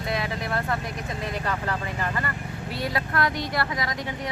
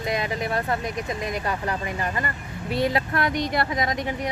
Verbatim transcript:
ਡੱਲੇਵਾਲ ਸਾਹਿਬ ਲੈ ਕੇ ਚੱਲੇ ਨੇ ਕਾਫਲਾ ਆਪਣੇ ਨਾਲ, ਹੈ ਨਾ, ਵੀ ਲੱਖਾਂ ਦੀ ਜਾਂ ਹਜ਼ਾਰਾਂ ਦੀ ਗਿਣਤੀ